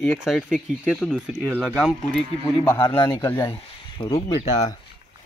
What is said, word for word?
एक साइड से खींचे तो दूसरी लगाम पूरी की पूरी बाहर ना निकल जाए। रुक बेटा,